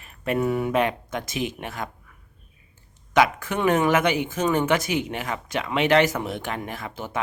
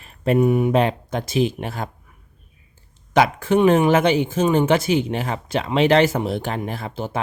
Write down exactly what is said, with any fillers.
เป็นแบบตัดฉีกนะครับตัดครึ่งนึงแล้วก็อีกครึ่งนึงก็ฉีกนะครับจะไม่ได้เสมอกันนะครับตัวตัด